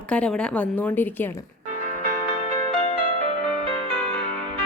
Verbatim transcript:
ആൾക്കാരവിടെ വന്നുകൊണ്ടിരിക്കുകയാണ്.